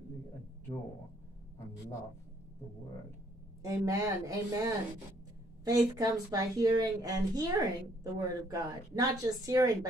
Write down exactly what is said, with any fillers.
We adore and love the word. Amen. Amen. Faith comes by hearing, and hearing the word of God. Not just hearing, but